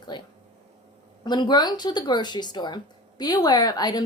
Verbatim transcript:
When going to the grocery store, be aware of items